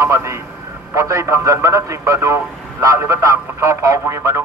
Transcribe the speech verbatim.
amadi pochai thamjanbana chingbadu lakliba tang kuthra phawbugi manu